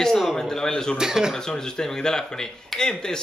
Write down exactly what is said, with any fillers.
kes tahab endale välja surnud operatsioonisüsteemiga telefoni E M T